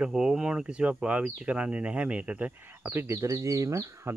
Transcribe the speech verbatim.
හෝමෝන කිසිවක් පාවිච්චි කරන්නේ නැහැ මේකට. අපි ගෙදරදීම